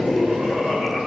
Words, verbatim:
(no speech)